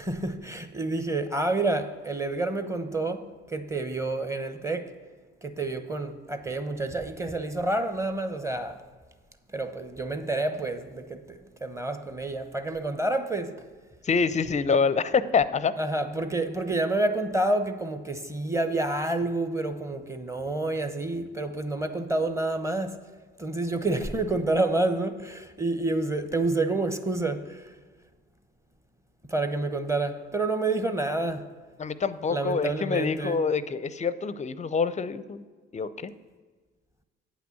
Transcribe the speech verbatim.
Y dije, ah, mira, el Edgar me contó que te vio en el TEC, que te vio con aquella muchacha y que se le hizo raro nada más, o sea... Pero pues yo me enteré, pues, de que, te, que andabas con ella. Para que me contara, pues. Sí, sí, sí. Lo... Ajá. Ajá, porque, porque ya me había contado que como que sí había algo, pero como que no y así. Pero pues no me ha contado nada más. Entonces yo quería que me contara más, ¿no? Y, y usé, te usé como excusa para que me contara. Pero no me dijo nada. A mí tampoco. Es que me dijo de que es cierto lo que dijo el Jorge. Digo, ¿qué?